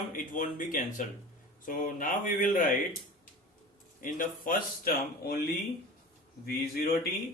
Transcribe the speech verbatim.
it won't be cancelled. So now we will write in the first term only V zero t